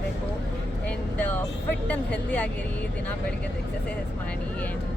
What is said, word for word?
ಬೇಕು. And fit and healthy ಆಗಿರಿ, ದಿನ ಬೆಳಿಗ್ಗೆ ಎಕ್ಸಸೈಸಸ್ ಮಾಡಿ. ಆ್ಯಂಡ್